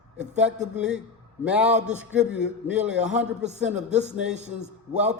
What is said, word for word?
effectively maldistributed nearly one hundred percent of this nation's wealth